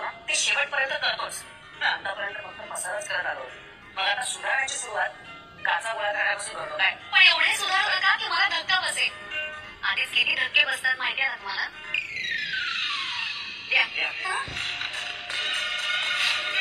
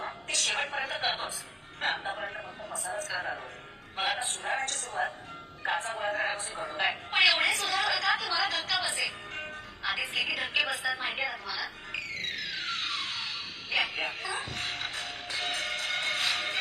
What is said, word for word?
ते शेवटपर्यंत करतोच. आतापर्यंत फक्त मसालाच करत आलो. मग आता सुधारण्याची सुरुवात काचा गोळा करण्यापासून करतो. काय पण एवढे सुधारू नका की मला धक्का बसेल. आधीच किती धक्के बसतात माहिती आहे ना तुम्हाला.